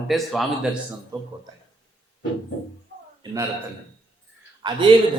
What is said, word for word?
అంటే స్వామి దర్శనంతో పోతాయి. విన్నారా తల్లి? అదేవిధంగా